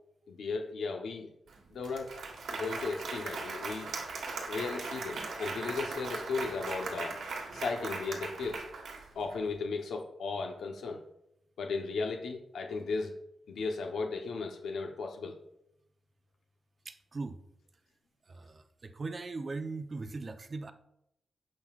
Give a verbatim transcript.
Yeah, we now not going to extreme actually. We really see this. And villagers share the stories about the sighting near the cliff, often with a mix of awe and concern. But in reality, I think these deers avoid the humans whenever possible. True. Uh, like when I went to visit Lakshadweep,